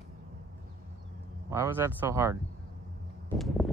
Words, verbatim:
Why was that so hard?